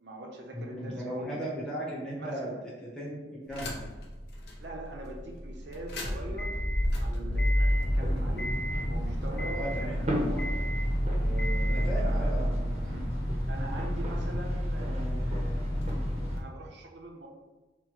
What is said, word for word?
ما اقعدش اذاكر انت الدرس لو الهدف كله بتاعك ان انت ت- مثلا. ت- تنجح في الجامعة. لا لا، انا بديك مثال صغير على اللي احنا بنتكلم عليه، هو مش ضروري اه تمام، انا فاهم. آه، انا عندي مثلا، آه، انا بروح الشغل بالمواصلات